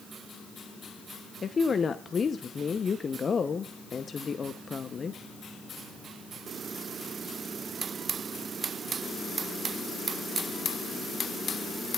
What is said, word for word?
"If you are not pleased with me, you can go," answered the oak proudly.